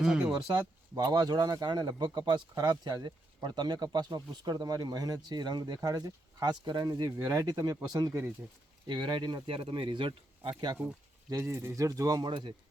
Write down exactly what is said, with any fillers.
સાથે વરસાદ વાવાઝોડાના કારણે લગભગ કપાસ ખરાબ થયા છે, પણ તમે કપાસમાં પુષ્કળ તમારી મહેનત છે એ રંગ દેખાડે છે. ખાસ કરીને જે વેરાયટી તમે પસંદ કરી છે એ વેરાયટીને અત્યારે તમે રિઝલ્ટ આખે આખું જે જે રિઝલ્ટ જોવા મળે છે